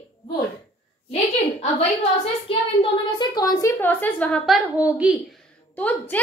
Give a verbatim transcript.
Volt. लेकिन अब वही प्रोसेस किया, इन दोनों में से कौन सी प्रोसेस वहां पर होगी? तो